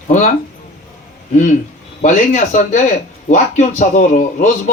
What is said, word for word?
అవునా? వాళ్ళు ఏం చేస్తారంటే వాక్యం చదవరు, రోజు